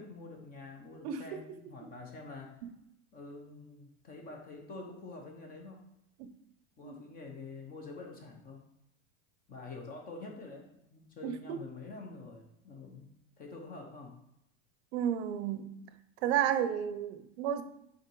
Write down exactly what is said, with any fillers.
mua được nhà, mua được xe, hỏi bà xem là ừ, thấy bà thấy tôi cũng phù hợp với nghề đấy không? Phù hợp với nghề nghề môi giới bất động sản không? Bà hiểu rõ tôi nhất rồi đấy. Chơi với nhau mười mấy năm rồi. Ừ. Thấy tôi có hợp không? Ừ. Thật ra thì môi